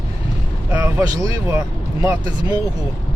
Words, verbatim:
важливо мати змогу